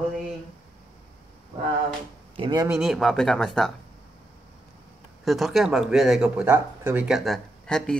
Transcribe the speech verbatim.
Morning. Wow. Give me a minute while I pick up my stuff. So talking about real Lego product, so we got the Happy